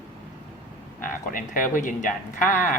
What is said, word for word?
กด enter เพื่อยืนยันค่า